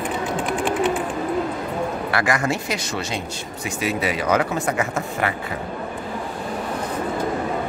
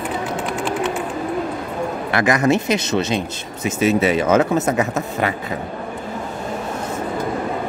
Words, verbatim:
A garra nem fechou, gente, pra vocês terem ideia. Olha como essa garra tá fraca.